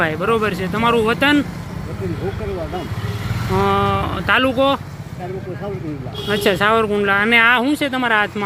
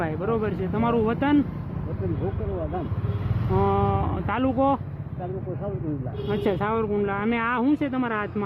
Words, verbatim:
ભાઈ બરોબર છે. તમારું વતન? તાલુકો? અચ્છા, સાવરકુંડલા. અને આ શું છે તમારા હાથમાં?